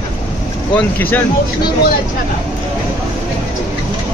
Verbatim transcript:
कौन किशन? इमोशनल बहुत अच्छा था।